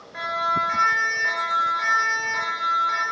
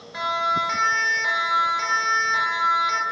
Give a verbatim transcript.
(no speech)